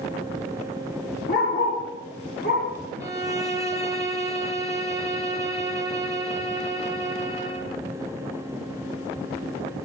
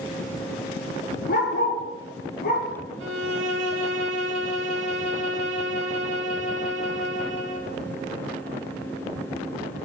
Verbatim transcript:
(no speech)